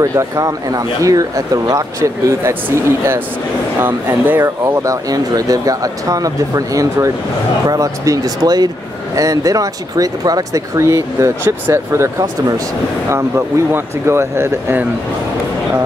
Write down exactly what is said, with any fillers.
dot com, and I'm here at the Rockchip booth at C E S, um, and they are all about Android. They've got a ton of different Android products being displayed, and they don't actually create the products, they create the chipset for their customers. Um, but we want to go ahead and